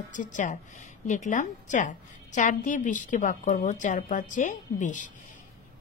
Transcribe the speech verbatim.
হচ্ছে চার, লিখলাম চার। চার দিয়ে বিশকে ভাগ করব, চার পাঁচে বিশ।